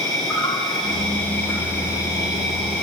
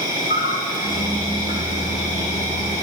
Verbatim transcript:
(no speech)